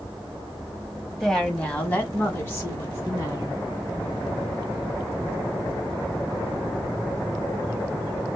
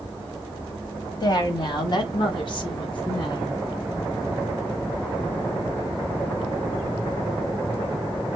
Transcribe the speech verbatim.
There now, let Mother see what's the matter.